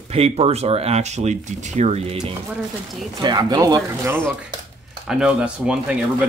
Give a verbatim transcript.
papers are actually deteriorating. What are the dates? Okay, I'm gonna look. I'm gonna look. I know that's the one thing everybody